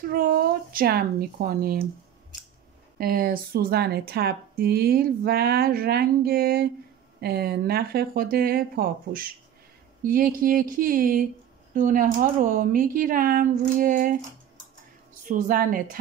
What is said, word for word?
رو جمع میکنیم. سوزن تبدیل و رنگ نخ خود پاپوش. یکی یکی دونه ها رو میگیرم روی سوزن